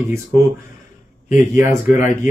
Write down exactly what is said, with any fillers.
He's cool. He, he has good ideas.